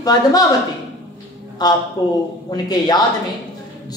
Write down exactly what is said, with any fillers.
पद्मावती आपको उनके याद में